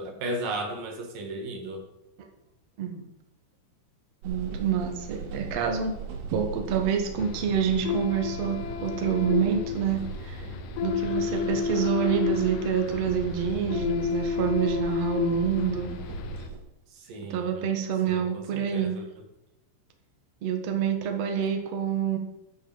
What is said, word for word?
É pesado, mas assim, ele é lindo. Hum, Muito massa. É, casa um pouco, talvez, com o que a gente conversou outro momento, né? Do que você pesquisou ali das literaturas indígenas, né? Formas de narrar o mundo. Tava Sim, pensando em sim, algo com por aí. certeza. E eu também trabalhei com